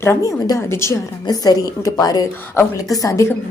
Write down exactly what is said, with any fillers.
ரம்யா வந்து அதிர்ச்சி ஆகிறாங்க. சரி இங்கே பாரு, அவங்களுக்கு சந்தேகம்